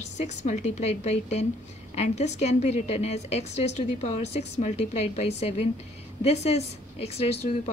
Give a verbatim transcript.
six multiplied by ten, and this can be written as x raised to the power six multiplied by seven. This is x raised to the power